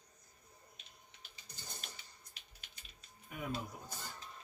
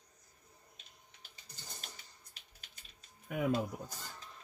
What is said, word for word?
مغلوط.